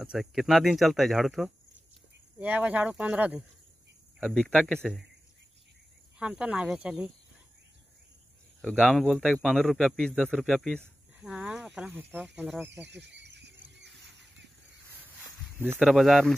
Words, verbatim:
अच्छा, कितना दिन चलता है झाड़ू? तो ये झाड़ू पंद्रह दिन। अब बिकता कैसे है? हम तो ना बेचली। तो गाँव में बोलता है कि पंद्रह रुपया पीस, दस रुपया पीस। हाँ, उतना है तो पंद्रह रुपया पीस। जिस तरह बाजार में